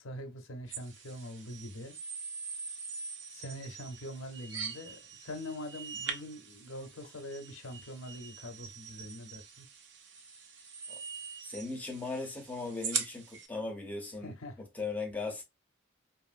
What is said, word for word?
Sahi bu sene şampiyon oldu gibi. Seneye Şampiyonlar Ligi'nde. Sen de madem bugün Galatasaray'a bir Şampiyonlar Ligi kadrosu düzeyi ne dersin? Senin için maalesef ama benim için kutlu ama biliyorsun muhtemelen Gaz